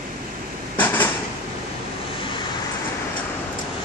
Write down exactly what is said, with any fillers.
(no speech)